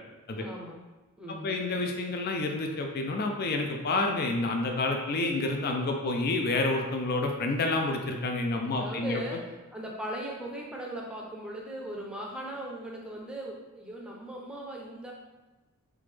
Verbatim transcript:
அது. ஆமா. ம். அப்ப இந்த விஷயங்கள்லாம் இருந்துச்சு அப்படின்னோன, அப்ப எனக்கு பாருங்க இந்த அந்த காலத்திலேயே இங்கிருந்து அங்க போயி வேற ஒருத்தவங்களோட ஃப்ரெண்ட் எல்லாம் முடிச்சிருக்காங்க எங்க அம்மா அதாவது அப்படிங்கிறப்ப அந்த பழைய புகைப்படங்கள பார்க்கும் பொழுது, ஒரு மகனா உங்களுக்கு வந்து, ஐயோ! நம்ம அம்மாவா இந்த